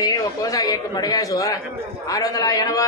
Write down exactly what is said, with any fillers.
ఒక్కోసారి ఎక్కువ మడిగాసు ఆరు వందల ఎనభై